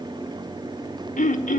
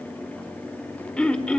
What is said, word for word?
(no speech)